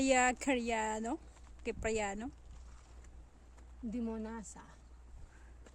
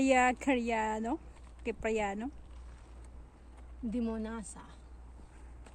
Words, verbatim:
Kaya Karyano, Kipriano, Dimonasa.